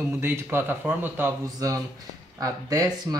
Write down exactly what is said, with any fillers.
Eu mudei de plataforma, eu estava usando a décima